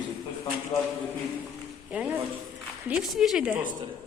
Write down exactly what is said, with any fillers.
Хтось там туди прибіг. Хліб свіжий де? Тостери.